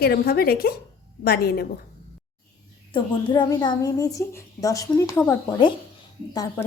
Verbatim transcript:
এরমভাবে রেখে বানিয়ে নেব। তো বন্ধুরা আমি নামিয়ে নিয়েছি। দশ মিনিট হবার পরে তারপরে